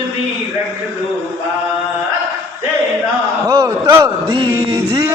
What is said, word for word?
रख दो बात देना हो तो दीजिए।